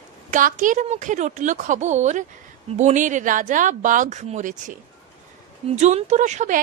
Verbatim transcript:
কাকের মুখে রটল খবর বনের রাজা বাঘ মরেছে। জন্তুরা সব